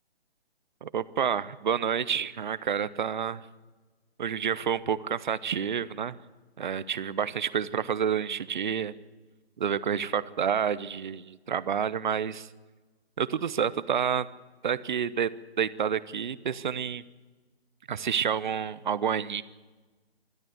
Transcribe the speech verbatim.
Opa, boa noite. Ah, cara, tá. Hoje o dia foi um pouco cansativo, né? É, tive bastante coisa pra fazer durante o dia, resolver coisa de faculdade, de, de trabalho, mas deu tudo certo. Tá, tá aqui de- deitado aqui pensando em assistir algum algum anime.